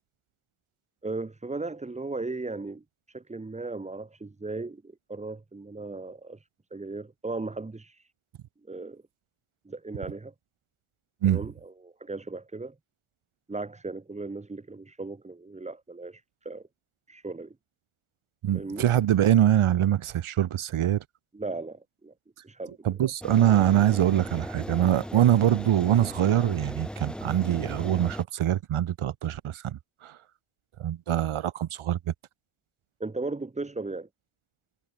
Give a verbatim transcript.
آه، فبدأت اللي هو إيه يعني بشكل ما معرفش إزاي قررت إن أنا أشرب سجاير. طبعا محدش آه، زقني عليها، مم. تمام، أو حاجة شبه كده. بالعكس يعني كل الناس اللي كانوا بيشربوا كانوا بيقولوا لي لا بلاش وبتاع الشغلة دي. مم. في فاهمني؟ حد بعينه يعني علمك س- شرب السجاير؟ لا لا لا، مفيش حد طب كده. بص، انا انا عايز اقول لك على حاجه. انا وانا برضو وانا صغير يعني كان عندي اول ما شربت سجاير كان عندي تلتاشر سنه. تمام؟ ده رقم صغير جدا. أنت برضو بتشرب يعني؟